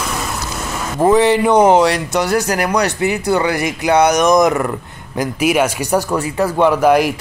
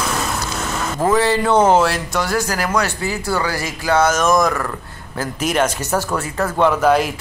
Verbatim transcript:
Bueno, entonces tenemos espíritu reciclador. Mentiras, que estas cositas guardaditas.